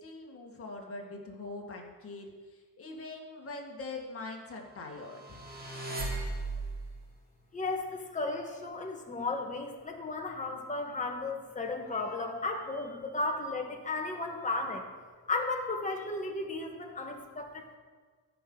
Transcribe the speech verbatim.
still move forward with hope and care even when their minds are tired. Yes, this courage show in small ways, like when a housewife handles sudden problem at home without letting anyone panic, and when professional lady deals with unexpected